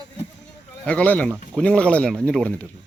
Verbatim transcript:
ആ കളയലാണ് കുഞ്ഞുങ്ങളെ കളയലാണ് ഇഞ്ഞിട്ട് കുറഞ്ഞിട്ടില്ല.